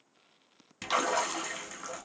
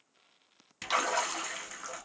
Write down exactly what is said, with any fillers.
(no speech)